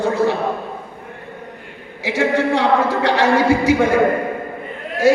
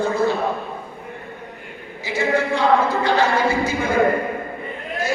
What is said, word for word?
এটার জন্য আপনি তো আইনি ভিত্তি বলেন।